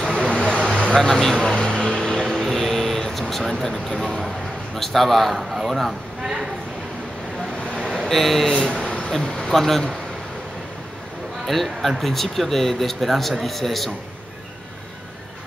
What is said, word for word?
un gran amigo y lastimosamente que no, no estaba ahora. Eh, en, cuando él al principio de, de Esperanza dice eso,